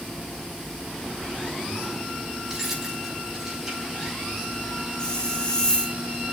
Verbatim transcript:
(no speech)